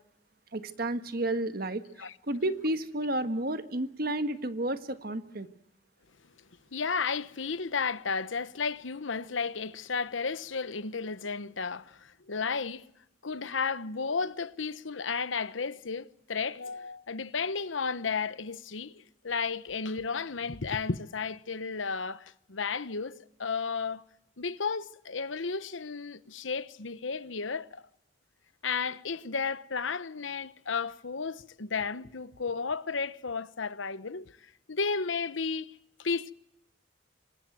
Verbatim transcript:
existential life could be peaceful or more inclined towards a conflict. Yeah, I feel that uh, just like humans, like extraterrestrial intelligent uh, life could have both the peaceful and aggressive threats uh, depending on their history, like environment and societal uh, values. Uh, because evolution shapes behavior, and if their planet uh, forced them to cooperate for survival, they may be peaceful